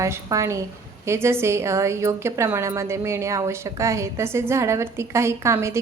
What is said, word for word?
पाणी हे जसे योग्य प्रमाणामध्ये मिळणे आवश्यक आहे. तसेच झाडावरती काही कामे